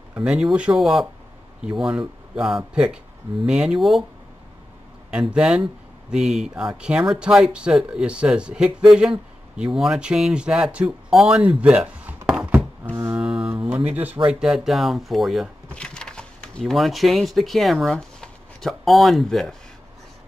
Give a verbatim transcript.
a menu will show up. You want to uh, pick manual, and then the uh, camera type, sa it says Hikvision. You want to change that to OnVIF. Um, let me just write that down for you. You want to change the camera to OnVIF.